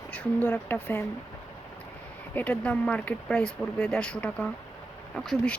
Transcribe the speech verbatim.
সুন্দর একটা ফ্যান। এটার দাম মার্কেট প্রাইস পড়বে দেড়শো টাকা, একশো বিশ